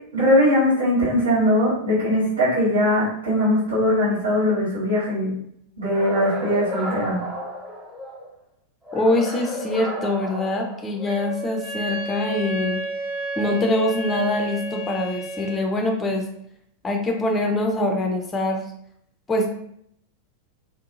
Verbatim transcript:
Rebe ya me está intensando de que necesita que ya tengamos todo organizado lo de su viaje, de la despedida de soltera. Uy, sí es cierto, ¿verdad? Que ya se acerca y no tenemos nada listo para decirle. Bueno, pues hay que ponernos a organizar, pues